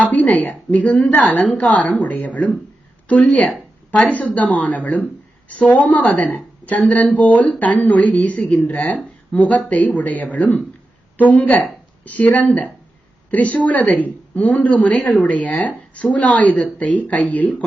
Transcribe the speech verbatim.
அபிநய மிகுந்த அலங்காரம் உடையவளும் துல்லிய பரிசுத்தமானவளும் சோமவதன சந்திரன் போல் தன்னொளி வீசுகின்ற முகத்தை உடையவளும் துங்க சிறந்த திரிசூலதரி மூன்று முனைகளுடைய சூலாயுதத்தை கையில்